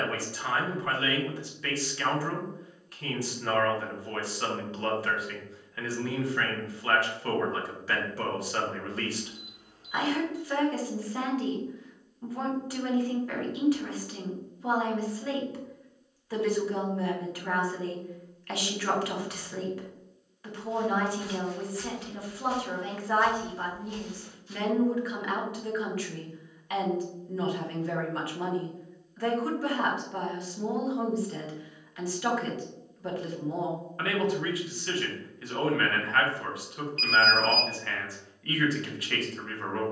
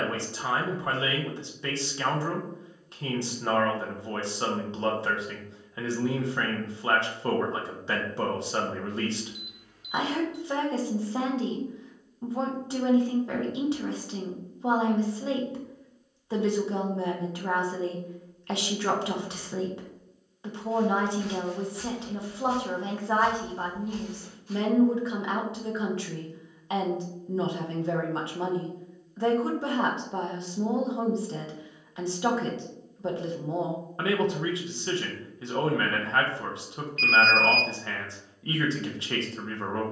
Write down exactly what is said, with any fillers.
I waste time in parleying with this base scoundrel? Kane snarled in a voice suddenly bloodthirsty, and his lean frame flashed forward like a bent bow suddenly released. I hope Fergus and Sandy won't do anything very interesting while I'm asleep, the little girl murmured drowsily as she dropped off to sleep. The poor nightingale was set in a flutter of anxiety by the news. Men would come out to the country, and, not having very much money, they could perhaps buy a small homestead and stock it, but little more. Unable to reach a decision, his own men at Hagthorpe's took the matter off his hands, eager to give chase to Rivarol.